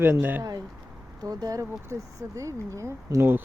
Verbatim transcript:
Не. То дерево хтось садив, ні? Ну,